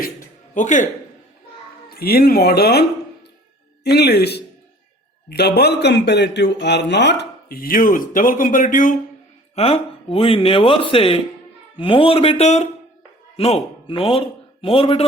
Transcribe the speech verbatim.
Okay. In modern English, double comparative are not used. Double comparative, huh? We never say more better. No, nor more better.